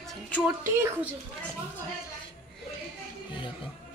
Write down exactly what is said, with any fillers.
চটি খুঁজে